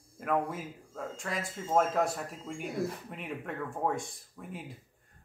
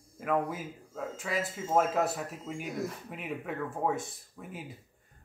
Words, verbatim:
You know, we uh, trans people like us, I think we need a, we need a bigger voice. We need